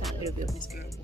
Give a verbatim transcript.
That it'll be on his earboard.